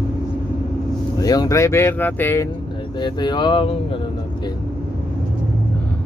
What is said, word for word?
Yung driver natin, ito, ito yung ano natin.